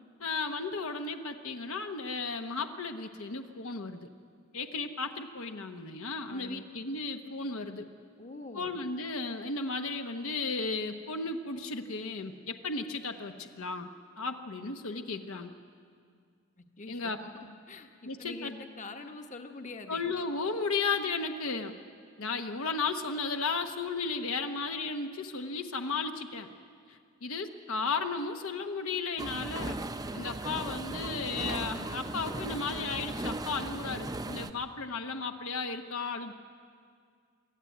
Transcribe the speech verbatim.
அ வந்த உடனே பார்த்தீங்கன்னா, அந்த மாப்பிள்ளை வீட்லேருந்து ஃபோன் வருது. ஏற்கனவே பார்த்துட்டு போயிருந்தாங்க இல்லையா? அந்த ம். வீட்லேருந்து ஃபோன் வருது. ஃபோன் ஓ! வந்து இந்த மாதிரி வந்து பொண்ணு புடிச்சிருக்கு. எப்ப நிச்சயதார்த்தம் வச்சுக்கலாம்? அப்படின்னு சொல்லி கேட்குறாங்க. எங்க அய்யய்யோ! அப்பா இப்ப நீங்க எந்த நிச்சயதார்த்தம் காரணமும் சொல்ல முடியாதே! சொல்லவும் முடியாது எனக்கு. நான் இவ்வளோ நாள் சொன்னதெல்லாம் சூழ்நிலை வேற மாதிரி இருந்துச்சு. சொல்லி சமாளிச்சுட்டேன். இது காரணமும் சொல்ல முடியல என்னால. எங்க அப்பா வந்து அப்பாவுக்கும் இந்த மாதிரி ஆயிடுச்சு. அப்பா அழுவுறாரு. இந்த மாப்பிள்ளை நல்ல மாப்பிள்ளையா இருக்கா?